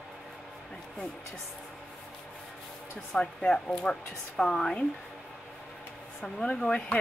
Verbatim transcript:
I think just just like that will work just fine. So I'm going to go ahead